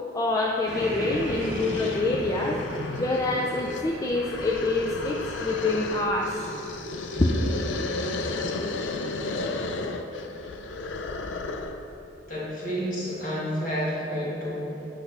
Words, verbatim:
or heavy rain in rural areas, whereas in cities it is fixed within hours. That feels unfair, I too.